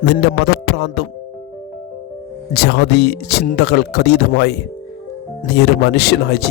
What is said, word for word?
നിൻ്റെ മതഭ്രാന്തും ജാതി ചിന്തകൾക്കതീതമായി നീ ഒരു മനുഷ്യനായി